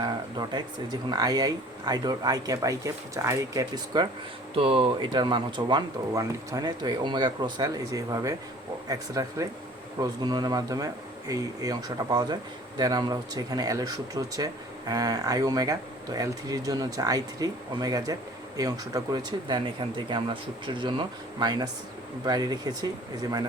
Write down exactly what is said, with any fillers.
Dot x যে কোনো I I I dot I cap I cap হচ্ছে I cap square, তো এটার মান হচ্ছে ওয়ান, তো ওয়ান লিখতে হয় না। তো এই ওমেগা ক্রস এল এই যে এভাবে এক্স রাখলে ক্রস গুণনের মাধ্যমে এই এই অংশটা পাওয়া যায়। দেন আমরা হচ্ছে এখানে এল এর সূত্র হচ্ছে আই ওমেগা, তো এল থ্রির জন্য হচ্ছে আই থ্রি ওমেগা জেড, এই অংশটা করেছি। দেন এখান থেকে আমরা সূত্রের জন্য মাইনাস বাইরে রেখেছি, এই যে মাইনাস